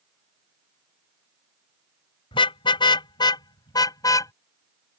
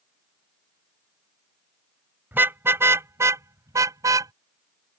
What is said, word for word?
(no speech)